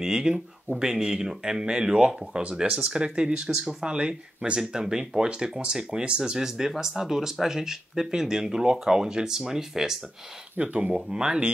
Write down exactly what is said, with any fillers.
benigno. O benigno é melhor por causa dessas características que eu falei, mas ele também pode ter consequências, às vezes, devastadoras para a gente, dependendo do local onde ele se manifesta. E o tumor maligno